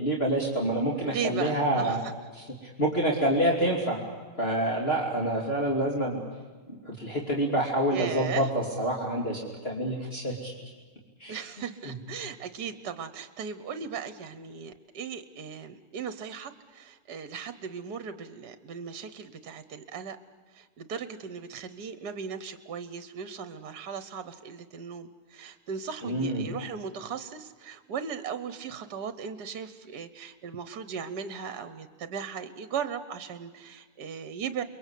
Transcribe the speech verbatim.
ليه بلاش طب ما أنا ممكن ليه بقى؟ آه. أخلّيها ممكن أخلّيها تنفع، فلأ أنا فعلًا لازمًا في الحتّة دي باحاول ياه! أضبّطها الصراحة عندي عشان بتعمل لي مشاكل. إمم. أكيد طبعًا. طيب قُل لي بقى يعني إيه آمم، إيه نصايحك آآ لحد بيمُر بال بالمشاكل بتاعة القلق، لدرجة إن بتخلّيه ما بينامش كويس ويوصل لمرحلة صعبة في قلة النوم، تنصحه ي إمم. يروح لمتخصص والّا الأول في خطوات أنت شايف آآ المفروض يعملها أو يتّبعها يجرّب عشان آآ يبعد